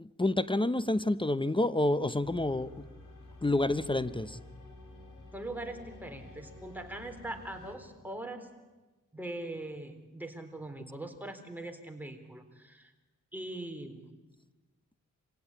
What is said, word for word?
¿Punta Cana no está en Santo Domingo o, o son como lugares diferentes? Son lugares diferentes. Punta Cana está a dos horas de, de Santo Domingo, dos horas y medias en vehículo. Y